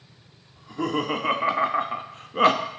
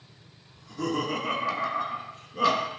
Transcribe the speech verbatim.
(no speech)